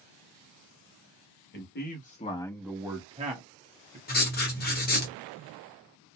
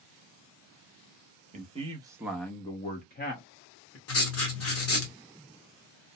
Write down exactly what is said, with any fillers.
In thieves' slang, the word "cat"